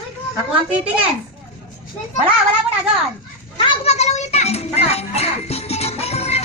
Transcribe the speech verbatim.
Ako ang titingin. Wala, wala mo na doon. Ah, gumagalaw yung taas. Saka, saka.